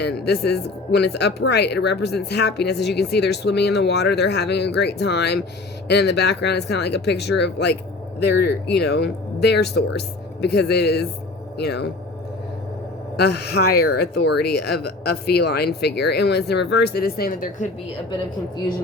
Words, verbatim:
And this is, when it's upright, it represents happiness. As you can see, they're swimming in the water. They're having a great time. And in the background is kind of like a picture of, like, their, you know, their source. Because it is, you know, a higher authority of a feline figure. And when it's in reverse, it is saying that there could be a bit of confusion